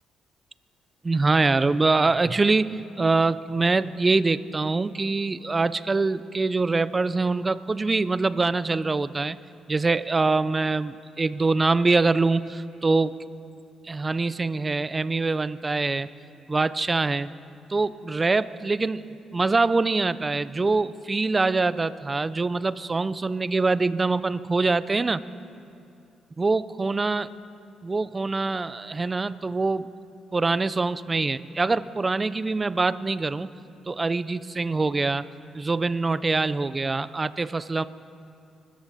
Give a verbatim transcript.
हाँ यार, एक्चुअली मैं यही देखता हूँ कि आजकल के जो रैपर्स हैं उनका कुछ भी मतलब गाना चल रहा होता है। जैसे अ, मैं एक दो नाम भी अगर लूँ तो हनी सिंह है, एमी वे बनता है, बादशाह है। तो रैप लेकिन मज़ा वो नहीं आता है जो फील आ जाता था, जो मतलब सॉन्ग सुनने के बाद एकदम अपन खो जाते हैं ना, वो खोना वो खोना है ना, तो वो पुराने सॉन्ग्स में ही है। अगर पुराने की भी मैं बात नहीं करूं तो अरिजीत सिंह हो गया, जुबिन नौटियाल हो गया, आतिफ असलम